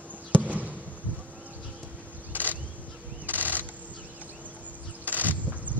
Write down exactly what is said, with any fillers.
(no speech)